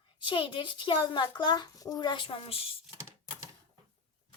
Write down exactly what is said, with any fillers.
şeydir yazmakla uğraşmamış.